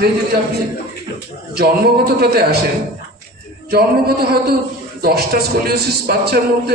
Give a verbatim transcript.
যদি আপনি জন্মগতটাতে আসেন, জন্মগত হয়তো দশটা স্কলিওসিস বাচ্চার মধ্যে